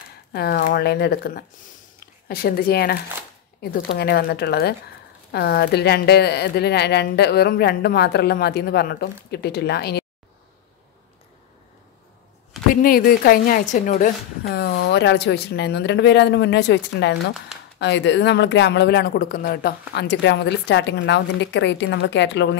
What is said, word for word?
ഓൺലൈനിൽ എടുക്കുന്നത്. പക്ഷെ എന്ത് ചെയ്യാനാ, ഇതിപ്പോൾ ഇങ്ങനെ വന്നിട്ടുള്ളത്. ഇതിൽ രണ്ട് ഇതിൽ രണ്ട് വെറും രണ്ട് മാത്രമല്ല മതി എന്ന് പറഞ്ഞിട്ടും കിട്ടിയിട്ടില്ല. ഇനി പിന്നെ ഇത് കഴിഞ്ഞ ആഴ്ച എന്നോട് ഒരാൾ ചോദിച്ചിട്ടുണ്ടായിരുന്നു, ഒന്ന് രണ്ട് പേര് അതിന് മുന്നേ ചോദിച്ചിട്ടുണ്ടായിരുന്നു. ഇത് ഇത് നമ്മൾ ഗ്രാം അളവിലാണ് കൊടുക്കുന്നത് കേട്ടോ. അഞ്ച് ഗ്രാം മുതൽ സ്റ്റാർട്ടിങ് ഉണ്ടാവും. ഇതിൻ്റെയൊക്കെ റേറ്റ് നമ്മൾ കാറ്റലോഗിൽ